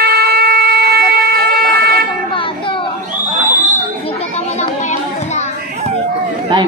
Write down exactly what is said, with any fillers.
Itong bato. Nagkatama lang kaya ko na.